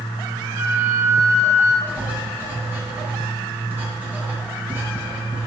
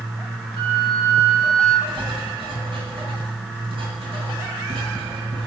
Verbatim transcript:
(no speech)